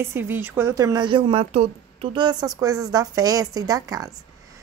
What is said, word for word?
esse vídeo quando eu terminar de arrumar tudo, tudo essas coisas da festa e da casa.